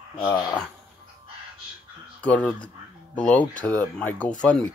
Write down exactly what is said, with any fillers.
uh, go to the, below to the, my GoFundMe